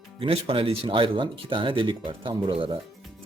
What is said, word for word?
Güneş paneli için ayrılan iki tane delik var. Tam buralara